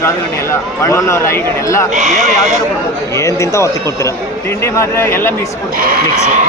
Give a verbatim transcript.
ಎಲ್ಲ ಮಣ್ಣು ರಾಯಿಗಳೆಲ್ಲ ಯಾವ್ದಾದ್ರು ಏನು ತಿಂತ ಒತ್ತಿ ಕೊಡ್ತೀರಾ? ತಿಂಡಿ ಮಾತ್ರ ಎಲ್ಲ ಮಿಕ್ಸ್ ಕೊಡ್ತೀರಾ? ಮಿಕ್ಸ್